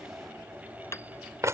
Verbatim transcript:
(no speech)